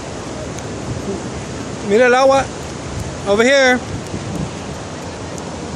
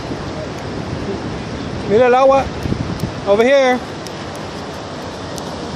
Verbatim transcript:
Mira el agua. Over here.